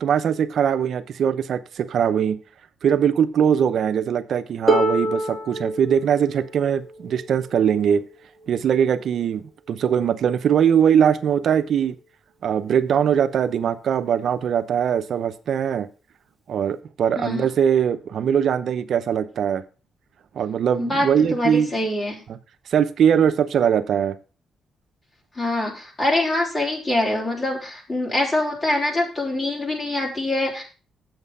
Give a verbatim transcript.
तुम्हारे साथ से खराब हुई या किसी और के साथ से खराब हुई, फिर अब बिल्कुल क्लोज हो गए हैं, जैसे लगता है कि हाँ वही बस सब कुछ है, फिर देखना ऐसे झटके में डिस्टेंस कर लेंगे, जैसे लगेगा कि तुमसे कोई मतलब नहीं, फिर वही वही लास्ट में होता है कि ब्रेक डाउन हो जाता है, दिमाग का बर्नआउट हो जाता है, सब हंसते हैं, और पर अंदर हाँ, से हम ही लोग जानते हैं कि कैसा लगता है। और मतलब बात तो वही है तुम्हारी कि सही है। सेल्फ केयर और सब चला जाता है। हाँ, अरे हाँ, सही कह रहे हो। मतलब न, ऐसा होता है ना, जब तुम नींद भी नहीं आती है,